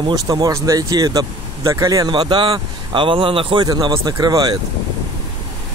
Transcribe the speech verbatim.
Потому что можно дойти до, до колен вода, а волна находит, она вас накрывает.